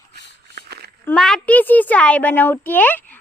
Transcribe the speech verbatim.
मातीची चाळ बनवते